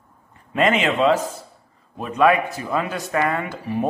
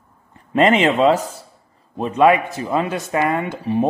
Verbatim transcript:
Many of us would like to understand more